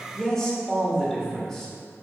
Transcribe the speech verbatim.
Yes, all the difference.